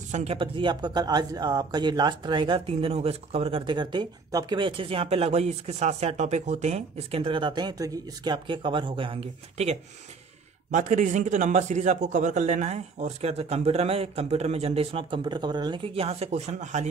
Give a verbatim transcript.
संख्या पद्धति आपका कल आज आपका ये लास्ट रहेगा, तीन दिन हो गए इसको कवर करते करते। तो आपके भाई अच्छे से यहाँ पे लगभग इसके सात से आठ टॉपिक होते हैं, इसके अंतर्गत आते हैं, तो इसके आपके कवर हो गए होंगे। ठीक है, बात करें रीजनिंग की तो नंबर सीरीज आपको कवर कर लेना है, और उसके बाद कंप्यूटर में कंप्यूटर में जनरेशन ऑफ कंप्यूटर कवर कर लेना, क्योंकि यहाँ से क्वेश्चन हाल